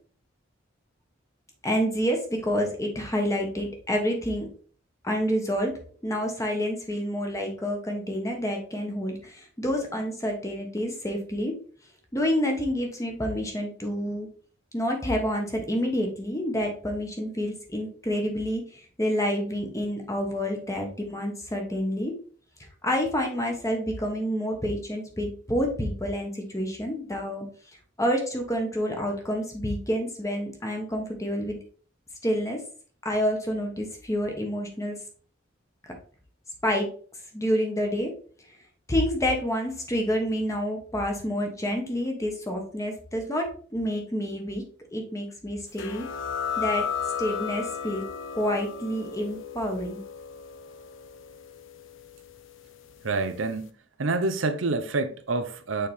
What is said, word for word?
Anxious because it highlighted everything unresolved. Now silence feels more like a container that can hold those uncertainties safely. Doing nothing gives me permission to not have answer immediately. That permission feels incredibly relieving in a world that demands certainly. I find myself becoming more patient with both people and situation. The urge to control outcomes weakens when I am comfortable with stillness. I also notice fewer emotional sc- spikes during the day. Things that once triggered me now pass more gently. This softness does not make me weak, it makes me steady. That steadiness feels quietly empowering. Right, and another subtle effect of uh,